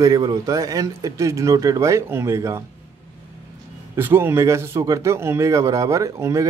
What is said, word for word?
Variable होता है and it is denoted by omega. इसको ओमेगा से शो करते हैं। ओमेगा बराबर ओमेगा